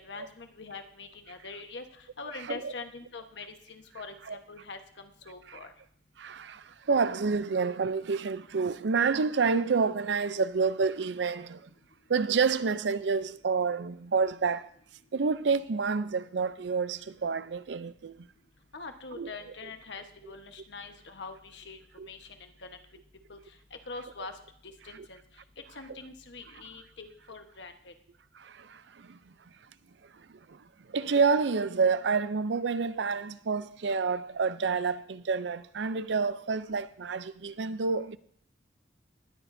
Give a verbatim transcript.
advancement we have made in other areas, our understandings of medicines, for example, has come so far. Oh, absolutely, and communication too. Imagine trying to organize a global event with just messengers on horseback. It would take months, if not years, to coordinate anything. Ah, true. The internet has revolutionized how we share information and connect with people across vast distances. It's something we take for granted. It really is. Uh, I remember when my parents first got a dial up internet, and it uh, felt like magic, even though it